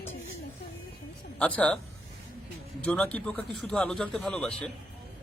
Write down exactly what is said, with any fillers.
আচ্ছা, জোনাকি পোকা কি শুধু আলো জ্বালতে ভালোবাসে?